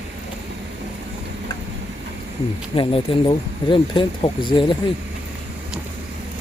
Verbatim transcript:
Mẹ này thêm đâu rem phết thọc dễ đấy.